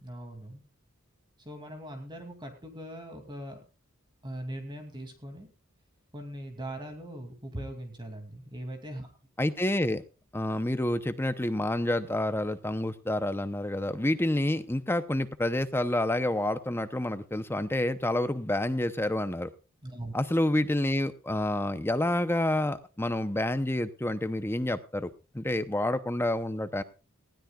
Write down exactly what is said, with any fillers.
అవును. సో, మనము అందరము కట్టుగా ఒక ఆహ్, నిర్ణయం తీసుకొని కొన్ని దారాలు ఉపయోగించాలండి. ఏవైతే హ అయితే ఆహ్, మీరు చెప్పినట్లు ఈ మాంజా దారాలు, తంగుస్ దారాలన్నారు గదా! వీటిల్ని ఇంకా కొన్ని ప్రదేశాల్లో అలాగే వాడుతున్నట్లు మనకు తెలుసు. అంటే చాలా వరకు బ్యాన్ జేశారు అన్నారు. అవును. అసలు వీటిల్ని ఆహ్, ఎలాగా మనం బ్యాన్ జేయొచ్చు అంటే మీరు ఏం జెప్తారు? అంటే వాడకుండా ఉండటానికి?